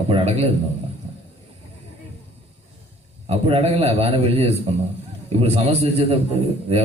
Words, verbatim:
అప్పుడు అడగలేదు మమ్మల్ని, అప్పుడు అడగలే, బాగానే పెళ్లి చేసుకున్నాం. ఇప్పుడు సమస్య వచ్చేటప్పుడు